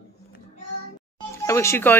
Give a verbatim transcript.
I wish you guys